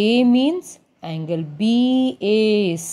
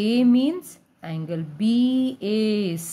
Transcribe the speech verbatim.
A means angle B A C.